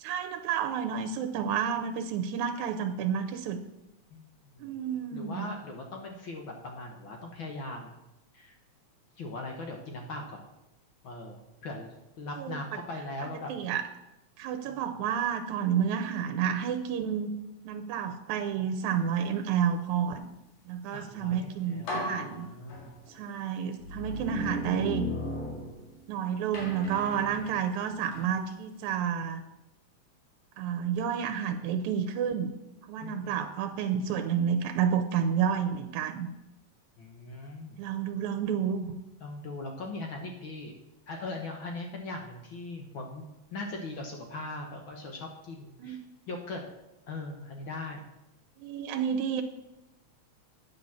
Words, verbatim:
ใช่น้ำปลาอร่อยน้อยสุดแต่ว่ามันเป็นสิ่งที่ร่างกายจำเป็นมากที่สุดอืหรือว่ามหรือว่าต้องเป็นฟิลแบบประมาณแบบว่าต้องพยายามหิวอะไรก็เดี๋ยวกินน้ำเปล่าก่อนเออเผื่อรับคือปกน้ำเข้าไปแล้วปกแล้วแบบติอ่ะเขาจะบอกว่าก่อนมื้ออาหารนะให้กินน้ำเปล่าไปสามร้อยมลลิลิตรก่อนแล้วก็สามร้อยทำให้กินมลอาหารอ่าใช่ทำให้กินอาหารได้น้อยลงแล้วก็ร่างกายก็สามารถที่จะ อ่าย่อยอาหารได้ดีขึ้นเพราะว่าน้ำเปล่าก็เป็นส่วนหนึ่งในการระบบการย่อยเหมือนกันอืม ลองดูลองดูลองดูแล้วก็มีอันนั้นอีกพี่อันเอออันเนี้ยอันนี้เป็นอย่างหนึ่งที่ผมน่าจะดีกับสุขภาพแล้วก็ชอบชอบกินอืมโยเกิร์ตเอออันนี้ได้นี่อันนี้ดี